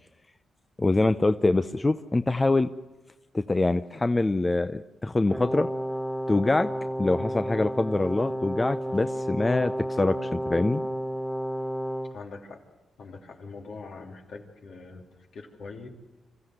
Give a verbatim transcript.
وزي ما انت قلت، بس شوف انت حاول تت... يعني تتحمل، آه، تاخد مخاطرة توجعك لو حصل حاجة لا قدر الله توجعك، بس ما تكسركش، انت فاهمني؟ عندك حق، عندك حق. الموضوع محتاج آه، تفكير كويس